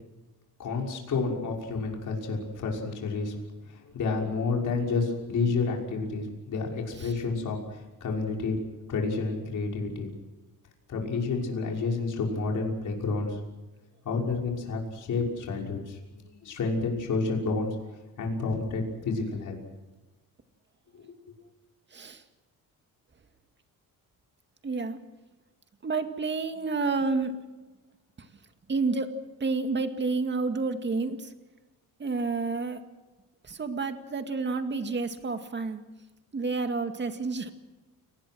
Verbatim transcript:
cornerstone of human culture for centuries. They are more than just leisure activities, they are expressions of community, tradition, and creativity. From ancient civilizations to modern playgrounds, outdoor games have shaped childhoods, strengthened social bonds, and promoted physical health. Yeah. By playing um, indoor, playing by playing outdoor games, uh, so but that will not be just for fun. They are also essential